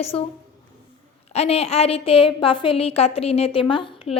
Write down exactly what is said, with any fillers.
લેશું અને આ રીતે બાફેલી કાતરીને તેમાં